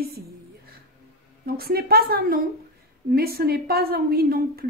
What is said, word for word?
Donc ce n'est pas un non, mais ce n'est pas un oui non plus.